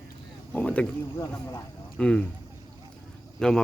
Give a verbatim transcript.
โอ้มันตึงอืม